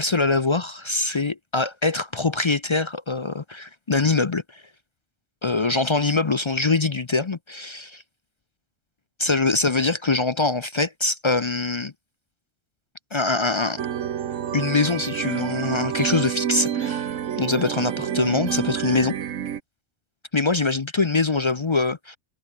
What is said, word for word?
seul à l'avoir, c'est à être propriétaire euh, d'un immeuble. Euh, j'entends l'immeuble au sens juridique du terme. Ça, je- ça veut dire que j'entends en fait euh, un- un- un- une maison, si tu veux, un- quelque chose de fixe. Donc ça peut être un appartement, ça peut être une maison. Mais moi j'imagine plutôt une maison, j'avoue. euh,